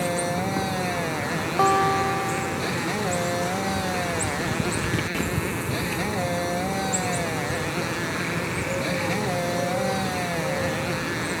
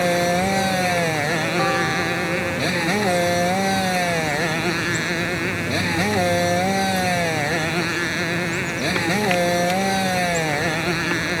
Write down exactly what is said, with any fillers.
(no speech)